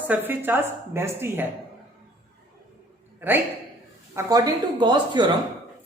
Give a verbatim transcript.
surface charge density है, right? According to Gauss theorem,